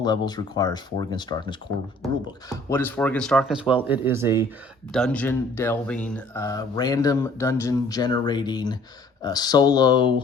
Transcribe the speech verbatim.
levels requires four Against Darkness core rulebook. What is four Against Darkness? Well, it is a dungeon delving, uh, random dungeon generating uh, solo